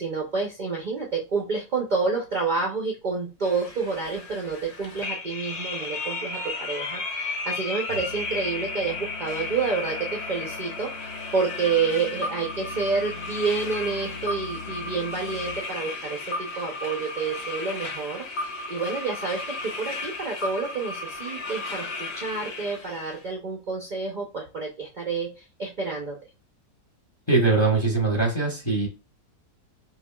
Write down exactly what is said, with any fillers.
Si no, pues imagínate, cumples con todos los trabajos y con todos tus horarios, pero no te cumples a ti mismo, no le cumples a tu pareja. Así que me parece increíble que hayas buscado ayuda, de verdad que te felicito, porque hay que ser bien honesto y, y bien valiente para buscar ese tipo de apoyo. Te deseo lo mejor. Y bueno, ya sabes que estoy por aquí para todo lo que necesites, para escucharte, para darte algún consejo, pues por aquí estaré esperándote. Y de verdad, muchísimas gracias y